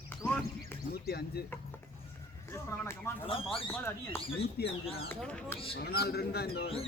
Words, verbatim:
நூற்றி அஞ்சு நூற்றி அஞ்சு தான் பதினாலு ரெண்டா இந்த